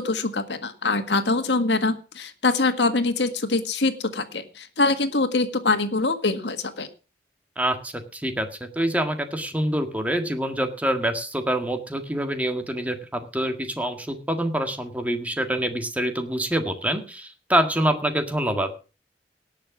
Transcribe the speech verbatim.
তো শুকাবে না আর কাদাও জমবে না। তাছাড়া টবের নিচে যদি ছিদ্র থাকে তাহলে কিন্তু অতিরিক্ত পানিগুলো বের হয়ে যাবে। আচ্ছা, ঠিক আছে। তো এই যে আমাকে এত সুন্দর করে জীবনযাত্রার ব্যস্ততার মধ্যেও কিভাবে নিয়মিত নিজের খাদ্যের কিছু অংশ উৎপাদন করা সম্ভব এই বিষয়টা নিয়ে বিস্তারিত বুঝিয়ে বললেন। তার জন্য আপনাকে ধন্যবাদ।